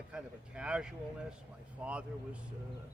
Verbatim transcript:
kind of a casualness. My father was uh,